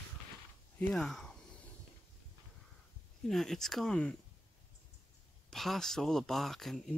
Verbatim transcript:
Yeah. You know, it's gone past all the bark and